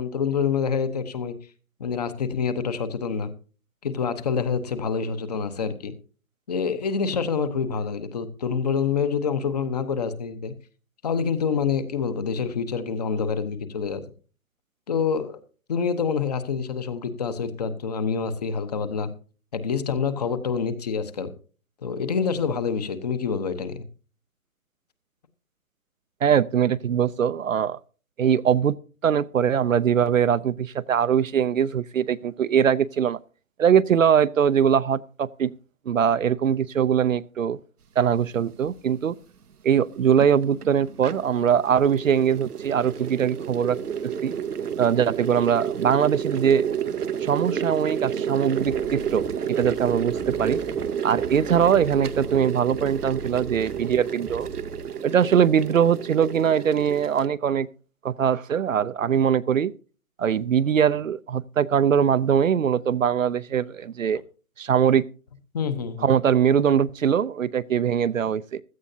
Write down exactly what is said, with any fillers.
তরুণ প্রজন্ম দেখা যেত একসময় মানে রাজনীতি নিয়ে এতটা সচেতন না, কিন্তু আজকাল দেখা যাচ্ছে ভালোই সচেতন আছে আর কি। যে এই জিনিসটা আসলে আমার খুবই ভালো লাগে যে তো তরুণ প্রজন্মের যদি অংশগ্রহণ না করে রাজনীতিতে, তাহলে কিন্তু মানে কি বলবো, দেশের ফিউচার কিন্তু অন্ধকারের দিকে চলে যাবে। তো তুমিও তো মনে হয় রাজনীতির সাথে সম্পৃক্ত আছো একটু আধটু, আমিও আছি হালকা পাতলা। অ্যাটলিস্ট আমরা খবর টবর নিচ্ছি আজকাল। তো এটা কিন্তু আসলে ভালো বিষয়, তুমি কি বলবো এটা নিয়ে? হ্যাঁ, তুমি এটা ঠিক বলছো। আহ, এই অভ্যুত্থানের পরে আমরা যেভাবে রাজনীতির সাথে আরো বেশি এঙ্গেজ হয়েছি, এটা কিন্তু এর আগে ছিল না। এর আগে ছিল হয়তো যেগুলা হট টপিক বা এরকম কিছু, ওগুলা নিয়ে একটু কানাঘুষা হতো, কিন্তু এই জুলাই অভ্যুত্থানের পর আমরা আরো বেশি এঙ্গেজ হচ্ছি, আরো টুকিটাকি খবর রাখতেছি, আহ, যাতে করে আমরা বাংলাদেশের যে সমসাময়িক আর সামগ্রিক চিত্র, এটা যাতে আমরা বুঝতে পারি। আর এছাড়াও এখানে একটা তুমি ভালো পয়েন্ট আনছিলা যে বিডিআর বিদ্রোহ। এটা আসলে বিদ্রোহ ছিল কিনা এটা নিয়ে অনেক অনেক কথা আছে। আর আমি মনে করি ওই বিডিআর হত্যাকাণ্ডের মাধ্যমেই মূলত বাংলাদেশের যে সামরিক হুম হুম হুম। ক্ষমতার মেরুদণ্ড ছিল ওইটাকে ভেঙে দেওয়া হয়েছে।